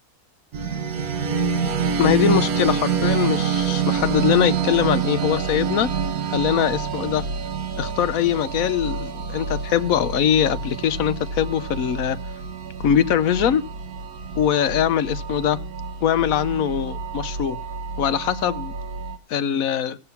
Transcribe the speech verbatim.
ما هي دي المشكلة حرفيا، مش محدد لنا يتكلم عن ايه. هو سايبنا قال لنا اسمه ايه ده، اختار اي مجال انت تحبه او اي ابلكيشن انت تحبه في الكمبيوتر فيجن واعمل اسمه ده واعمل عنه مشروع، وعلى حسب ال